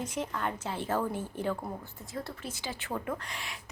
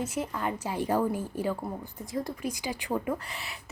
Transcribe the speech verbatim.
হয়েছে আর জায়গাও নেই এরকম অবস্থা, যেহেতু ফ্রিজটা ছোট।